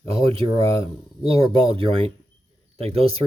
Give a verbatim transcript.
hold your uh, lower ball joint, like those three